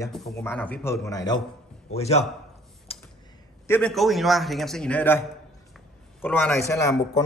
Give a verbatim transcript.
Không có mã nào vê i pê hơn con này đâu. Ok chưa? Tiếp đến cấu hình loa thì anh em sẽ nhìn thấy ở đây. Con loa này sẽ là một con